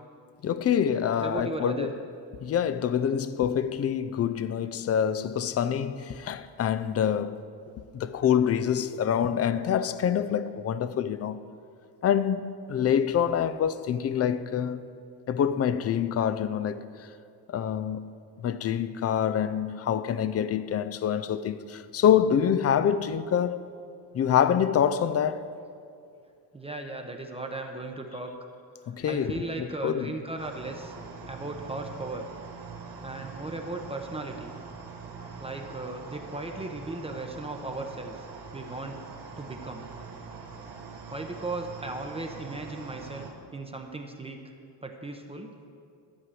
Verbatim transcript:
Okay, How uh, about I your thought, weather? yeah, the weather is perfectly good. You know, it's uh, super sunny and uh, the cool breezes around, and that's kind of like wonderful, you know. And later on, I was thinking like uh, about my dream car, you know, like uh, my dream car and how can I get it and so and so things. So, do you have a dream car? You have any thoughts on that? Yeah, yeah, that is what I am going to talk. I feel Okay, like let's uh, go dream then. car are less about horsepower and more about personality. Like uh, they quietly reveal the version of ourselves we want to become. Why? Because I always imagine myself in something sleek but peaceful,